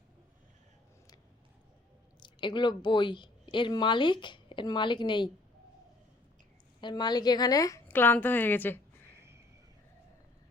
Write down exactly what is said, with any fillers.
এগুলো বই, এর মালিক এর মালিক নেই, এর মালিক এখানে ক্লান্ত হয়ে গেছে।